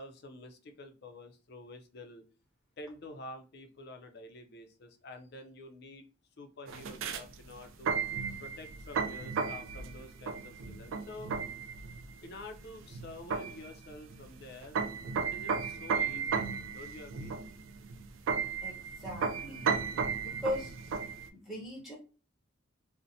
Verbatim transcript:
have some mystical powers through which they'll tend to harm people on a daily basis, and then you need superhero stuff in order to protect from yours uh, from those kinds of villains. So in order to survive yourself from there, it isn't so easy. Don't you agree? Exactly. Because wage